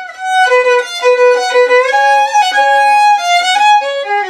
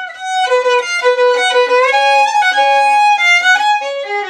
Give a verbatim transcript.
(no speech)